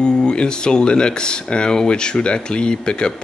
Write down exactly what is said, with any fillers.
install Linux, uh, which should actually pick up